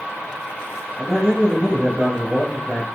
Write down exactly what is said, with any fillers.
I've had everything about the world, in fact.